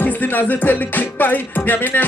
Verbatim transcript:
Kissing as a tell the clip by. Yeah, me name